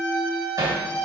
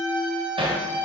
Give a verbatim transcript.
(no speech)